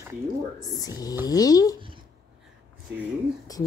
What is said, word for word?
See? See? See? Can